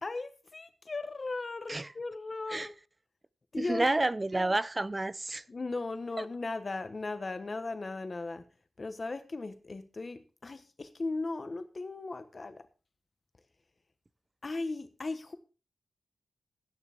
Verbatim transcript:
Ay, sí, qué horror, qué horror. Dios, Nada me la baja más. no, no, nada, nada, nada, nada, nada. Pero sabes que me estoy. Ay, es que no, no tengo acá la. Ay, ay,